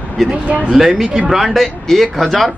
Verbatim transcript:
ये देखिए लेमी की ब्रांड है, एक हजार